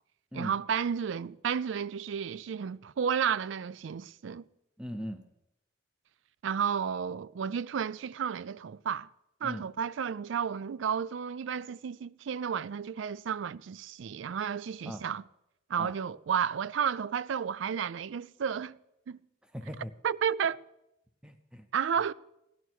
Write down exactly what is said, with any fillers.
然后嗯班主任班主任就是是很泼辣的那种形式。嗯嗯然后我就突然去烫了一个头发，烫了头嗯发之后，你知道我们高中一般是星期天的晚上就开始上晚自习，然后要去学啊校，然后我啊，就哇，我烫了头发之后我还染了一个色，嘿嘿嘿，然后